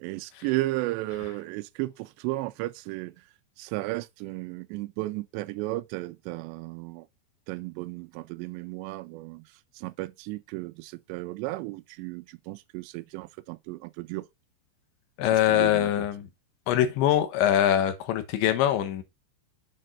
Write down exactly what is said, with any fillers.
Est-ce que, euh, est-ce que pour toi, en fait, c'est, ça reste une, une bonne période, t'as, t'as- t'as une bonne, enfin, t'as des mémoires euh, sympathiques euh, de cette période-là, ou tu, tu penses que ça a été en fait un peu, un peu dur, tout ce qu'il y a eu en fait? Euh, Honnêtement, euh, quand on était gamin,